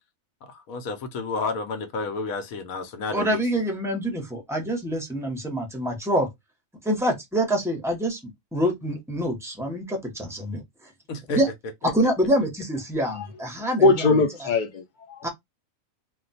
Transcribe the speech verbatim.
Once I put to go hard on the power we are saying now, so now. What are we getting for? I just listen and say, Martin, mature. In fact, like I say, I just wrote notes. I mean, drop pictures on them. Yeah, I could not, but I'm a T C C. I had a note.